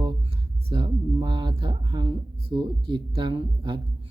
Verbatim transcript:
สมาทหังสุจิตังอัต